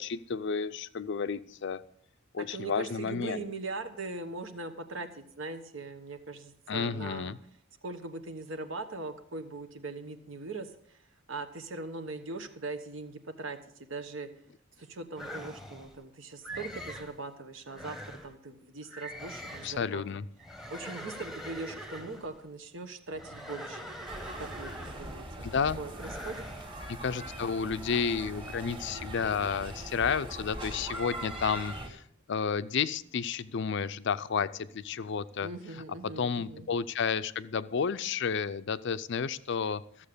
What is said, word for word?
учитываешь, как говорится, Это, очень мне важный кажется, любые момент. миллиарды можно потратить, знаете, мне кажется, на Мгм. сколько бы ты ни зарабатывал, какой бы у тебя лимит ни вырос, а ты все равно найдешь, куда эти деньги потратить. И даже с учетом того, что ну, там, ты сейчас столько-то зарабатываешь, а завтра там, ты в десять раз больше будешь Абсолютно. зарабатывать, очень быстро ты придешь к тому, как начнешь тратить больше. Как вы, как думаете, Да, такое происходит? мне кажется, у людей границы всегда стираются, да, то есть сегодня там э, десять тысяч думаешь, да, хватит для чего-то, Мгм, а мгм, потом ты мгм. получаешь, когда больше, да, ты осознаешь, что